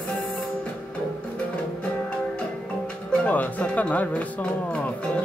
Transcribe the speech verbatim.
Pô, sacanagem, velho, só...